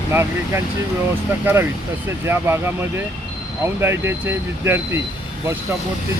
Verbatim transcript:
नागरिकांची व्यवस्था करावी। तसेच या भागामध्ये औंध आय टी आयचे विद्यार्थी बस स्टॉपवरती